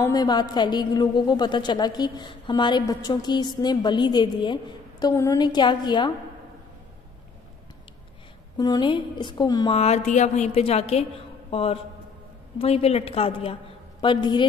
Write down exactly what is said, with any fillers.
गाँव में बात फैली, लोगों को पता चला कि हमारे बच्चों की इसने बलि दे दी है, तो उन्होंने क्या किया, उन्होंने इसको मार दिया वहीं पे जाके और वहीं पे लटका दिया। पर धीरे